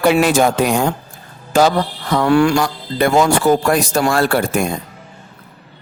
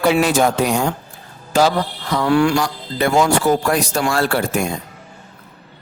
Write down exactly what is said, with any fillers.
करने जाते हैं तब हम डेवॉन स्कोप का इस्तेमाल करते हैं।